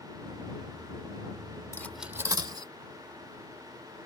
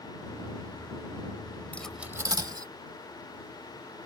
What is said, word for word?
(no speech)